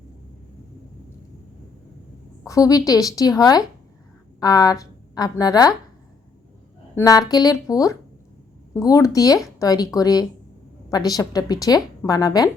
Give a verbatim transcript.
খুবই টেস্টি হয়। আর আপনারা নারকেলের পুর গুড় দিয়ে তৈরি করে পাটিসাপটা পিঠে বানাবেন।